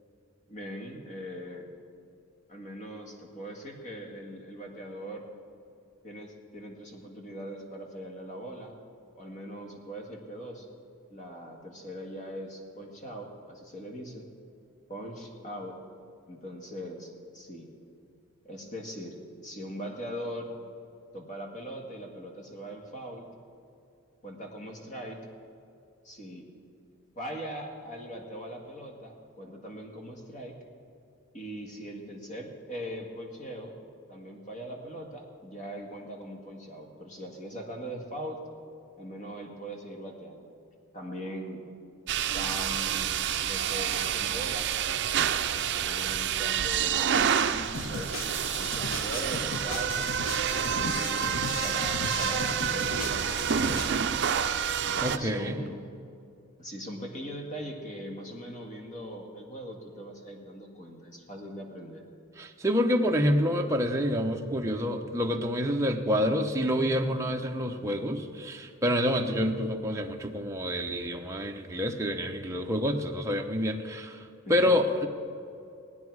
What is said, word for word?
Bien, eh, al menos te puedo decir que el, el bateador tiene, tiene tres oportunidades para fallarle la bola, o al menos se puede decir que dos. La tercera ya es punch out, así se le dice, punch out. Entonces, sí. Es decir, si un bateador topa la pelota y la pelota se va en foul, cuenta como strike. Si falla al bateo a la pelota, cuenta también como strike. Y si el tercer eh, poncheo también falla la pelota, ya él cuenta como punch out. Pero si la sigue sacando de foul, al menos él puede seguir bateando. También están los que Ok. Sí, son pequeños detalles que más o menos viendo el juego tú te vas a ir dando cuenta, es fácil de aprender. Sí, porque por ejemplo me parece, digamos, curioso lo que tú me dices del cuadro, sí lo vi alguna vez en los juegos, pero en ese momento yo pues, no conocía mucho como del idioma en inglés, que venía en inglés los juegos, entonces no sabía muy bien. Pero